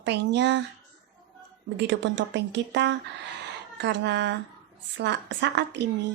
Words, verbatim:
topengnya, begitupun topeng kita, karena saat ini